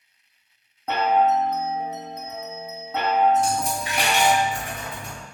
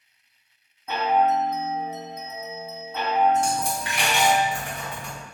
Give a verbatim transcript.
(no speech)